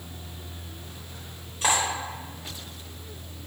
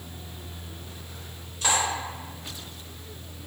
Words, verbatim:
(no speech)